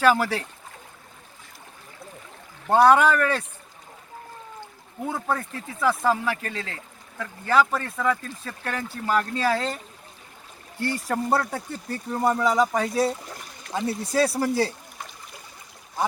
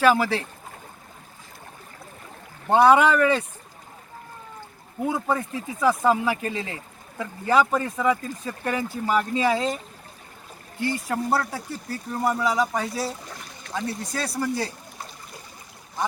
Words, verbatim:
महाराष्ट्रामध्ये बारा वेळेस पूर परिस्थितीचा सामना केलेले, तर या परिसरातील शेतकऱ्यांची मागणी आहे की शंभर टक्के पीक विमा मिळाला पाहिजे. आणि विशेष म्हणजे